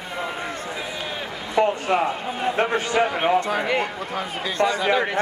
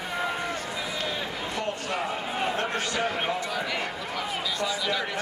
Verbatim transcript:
False shot. Number seven off. Five yards.